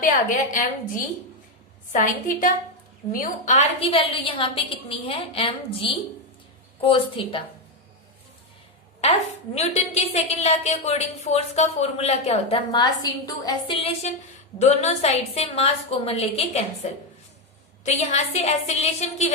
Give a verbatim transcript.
पे आ गया M G sine theta, mu R की वैल्यू यहाँ पे कितनी है M G cos theta. F Newton के सेकंड लॉ के अकॉर्डिंग फोर्स का फॉर्मूला क्या होता है, मास इनटू एक्सीलरेशन, दोनों साइड से मास कॉमन लेके कैंसिल। तो यहां से एक्सीलरेशन की